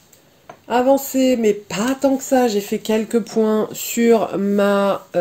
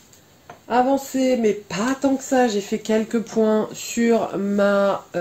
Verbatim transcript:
avancé, mais pas tant que ça. J'ai fait quelques points sur ma